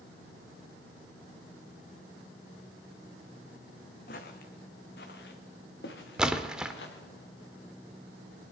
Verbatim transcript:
(no speech)